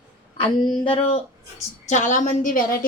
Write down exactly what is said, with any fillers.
అందరూ చాలామంది వెరైటీ